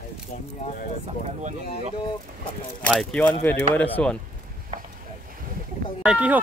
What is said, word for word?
Bảy ký on về đi với đất xuân. Bảy ký hộp